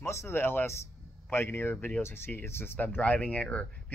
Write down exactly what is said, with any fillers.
Most of the L S Wagoneer videos I see, it's just them driving it or